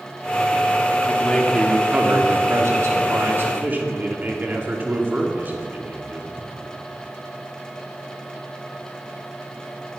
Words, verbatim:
To make the recovery, the presence of fine sufficiently to make an effort to avert